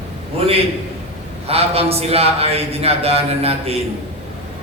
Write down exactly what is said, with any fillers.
Ngunit habang sila ay dinadaanan natin,